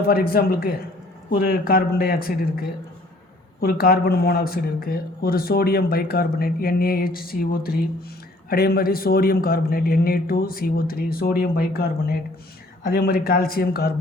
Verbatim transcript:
For எக்ஸாம்பிளுக்கு ஒரு carbon di oxide இருக்குது, ஒரு கார்பன் மோனாக்சைடு இருக்குது, ஒரு sodium bicarbonate N A H C O three, அதே மாதிரி சோடியம் கார்பனேட் என் ஏ two C O three, sodium bicarbonate, அதே மாதிரி கால்சியம் கார்பனேட்.